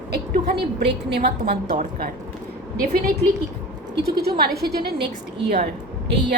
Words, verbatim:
একটুখানি ব্রেক নেওয়া তোমার দরকার। ডেফিনেটলি কিছু কিছু মানুষের জন্য নেক্সট ইয়ার, এই ইয়ার